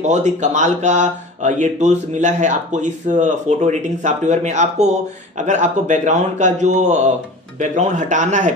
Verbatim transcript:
बहुत ही कमाल का ये टूल्स मिला है आपको इस फोटो एडिटिंग सॉफ्टवेयर में। आपको अगर आपको बैकग्राउंड का जो बैकग्राउंड हटाना है,